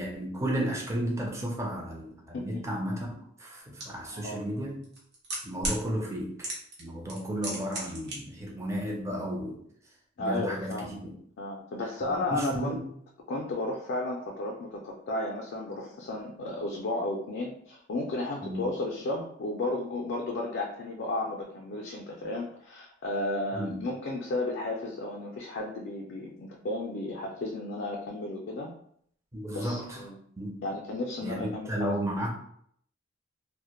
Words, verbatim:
يعني كل الاشكال اللي انت بتشوفها على ال- على النت عامه، في- في- على السوشيال اه. ميديا، الموضوع كله فيك. الموضوع كله عباره عن هرمونات بقى، وبياخدوا ايوه حاجات فاهم. كتير. فاهم. بس انا انا مفيش كنت م... كنت بروح فعلا فترات متقطعه، يعني مثلا بروح مثلا اسبوع او اتنين، وممكن احيانا كنت م- بوصل الشهر، وبرضه برضه برجع تاني بقع ما بكملش، انت فاهم. آه م- ممكن بسبب الحافز، او ان مفيش حد بي, بي انت فاهم بيحفزني ان انا اكمل وكده. بس بالظبط. يعني كان نفسي ان انا يعني انت اكمل حاجه لو زي كده. معاك